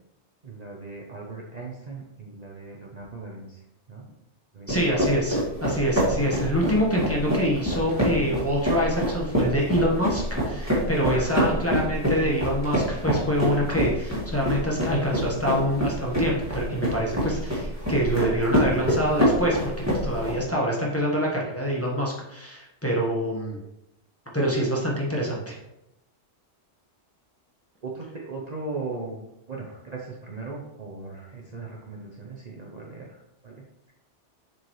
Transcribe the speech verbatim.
la de Albert Einstein y la de Leonardo da Vinci, ¿no? Da Vinci. Sí, así es, así es, así es. El último que entiendo que hizo eh, Walter Isaacson fue el de Elon Musk, pero esa claramente de Elon Musk pues fue una que solamente alcanzó hasta un, hasta un tiempo, pero, y me parece pues que lo debieron haber lanzado después, porque pues todavía hasta ahora está empezando la carrera de Elon Musk, pero, pero sí es bastante interesante. Otro, otro, bueno, gracias primero por esas recomendaciones y las voy a leer, ¿vale?